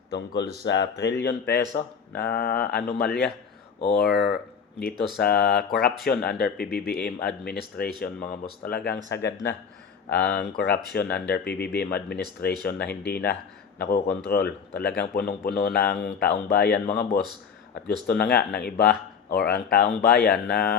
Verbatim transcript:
tungkol sa trillion peso na anomalya or dito sa corruption under P B B M administration, mga boss. Talagang sagad na ang corruption under P B B M administration na hindi na nakokontrol. Talagang punong-puno ng taong bayan, mga boss, at gusto na nga ng iba or ang taong bayan na